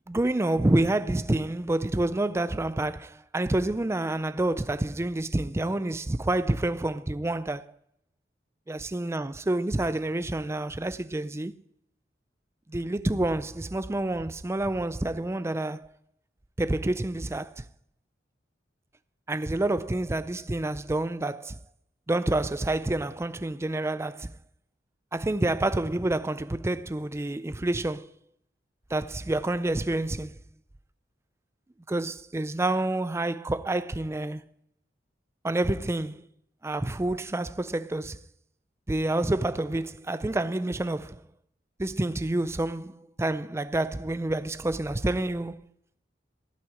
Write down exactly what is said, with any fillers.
Growing up, we had this thing, but it was not that rampant, and it was even a- an adult that is doing this thing. Their own is quite different from the one that we are seeing now. So in this our generation now, should I say Gen Z, the little ones, the small small ones, smaller ones, they are the ones that are perpetrating this act. And there's a lot of things that this thing has done that done to our society and our country in general that I think they are part of the people that contributed to the inflation that we are currently experiencing. Because there's now high co- hike in uh, on everything, uh, food, transport sectors. They are also part of it. I think I made mention of this thing to you some time like that when we were discussing. I was telling you